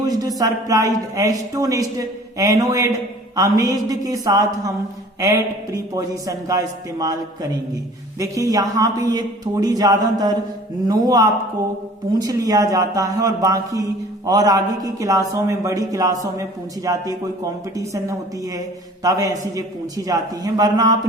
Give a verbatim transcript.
Surprised, astonished, एनोयड, amazed के साथ हम एट प्रीपोजिशन का इस्तेमाल करेंगे। देखिए यहाँ पे ये थोड़ी ज्यादातर नो आपको पूछ लिया जाता है और बाकी और आगे की क्लासों में, बड़ी क्लासों में पूछी जाती है, कोई कंपटीशन होती है तब ऐसी ये पूछी जाती है, वरना आप